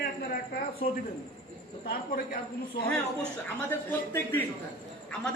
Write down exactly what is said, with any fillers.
আপনারা একটা শো দিবেন, তারপরে কি আর কোনো শো? হ্যাঁ অবশ্যই, আমাদের প্রত্যেক দিন আমাদের